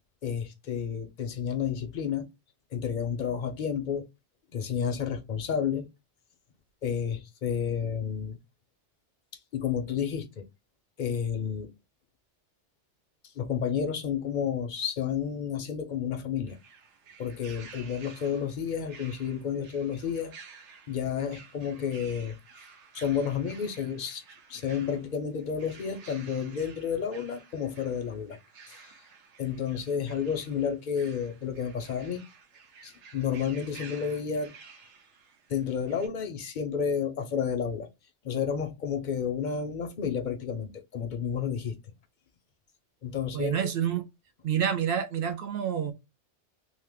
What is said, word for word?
este, te enseñan la disciplina, entregar un trabajo a tiempo, te enseñan a ser responsable, este, y como tú dijiste, el- los compañeros son como, se van haciendo como una familia, porque el verlos todos los días, el coincidir con ellos todos los días, ya es como que son buenos amigos y se, se ven prácticamente todos los días, tanto dentro del aula como fuera del aula. Entonces, algo similar que, que lo que me pasaba a mí. Normalmente siempre lo veía dentro del aula y siempre afuera del aula. Entonces éramos como que una, una familia prácticamente, como tú mismo lo dijiste. Entonces, Bueno, eso no. Mira, mira, mira cómo